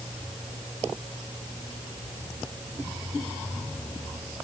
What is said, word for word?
(no speech)